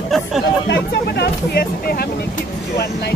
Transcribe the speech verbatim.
Like someone asked me yesterday, how many kids do one like?